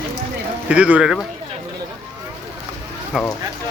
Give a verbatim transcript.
किती दूर आहे रे बा? हो